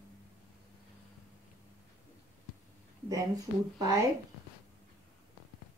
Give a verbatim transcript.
Then food pipe.